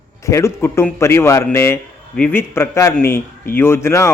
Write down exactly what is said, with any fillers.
ખેડૂત કુટુંબ પરિવારને વિવિધ પ્રકારની યોજનાઓ